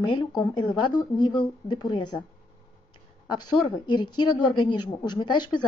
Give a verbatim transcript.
com elevado nível de pureza. Absorve, irritira do organismo os metais pesados